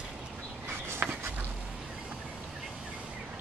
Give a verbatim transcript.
(no speech)